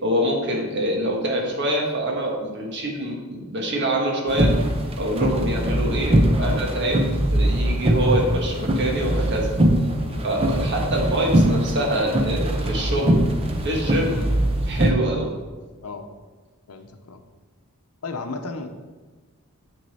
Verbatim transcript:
هو ممكن آه، لو تعب شويه فانا بنشيل بشيل عنه شويه، اقول لهم يعملوا ايه، انا تعبت يجي هو يخش مكاني وهكذا. فحتى الفايبس نفسها آه، في الشغل في الجيم حلوه قوي. اه فهمتك. اه طيب عامة